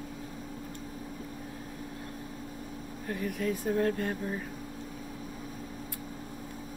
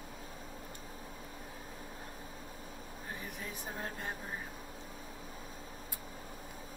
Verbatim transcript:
I can taste the red pepper.